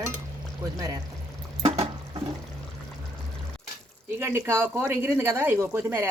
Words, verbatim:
కొత్తిమీర వేస్తాం. ఇగండి కూర ఎగిరింది కదా, ఇగో కొత్తిమీర